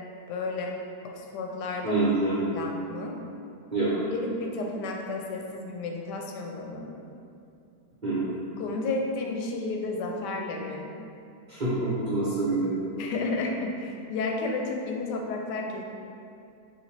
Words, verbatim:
Böyle Oxford'larda Hı hı. falan mı? Yok. Gelip bir tapınakta sessiz bir meditasyonda mı? Hı. Komuta ettiğin bir şehirde zaferle mi? Bu nasıl bir? Yelken açıp yeni topraklar